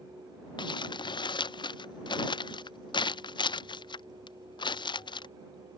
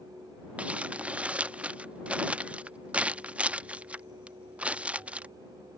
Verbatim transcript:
(no speech)